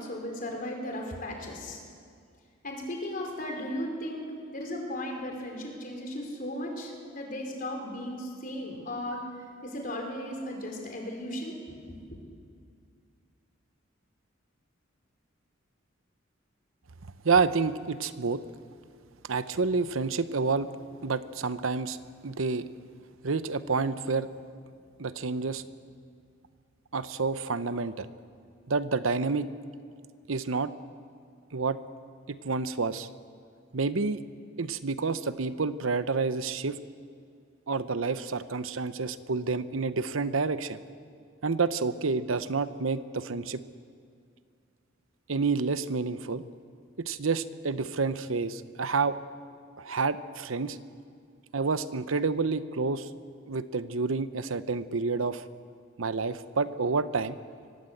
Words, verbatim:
also will survive the rough patches. And speaking of that, do you think there is a point where friendship changes you so much that they stop being same, or is it always a just evolution? Yeah, I think it's both. Actually, friendship evolve, but sometimes they reach a point where the changes are so fundamental that the dynamic is not what it once was. Maybe it's because the people prioritize a shift or the life circumstances pull them in a different direction. And that's okay, it does not make the friendship any less meaningful. It's just a different phase. I have had friends I was incredibly close with during a certain period of my life, but over time